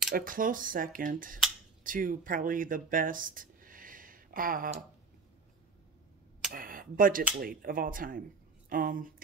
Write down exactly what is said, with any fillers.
a close second to probably the best uh, uh, budget blade of all time. Um,